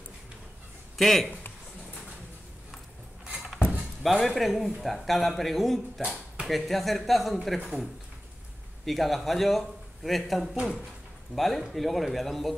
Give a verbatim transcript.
¿Qué? Va a haber preguntas. Cada pregunta que esté acertada son tres puntos. Y cada fallo resta un punto, ¿vale? Y luego le voy a dar un botón.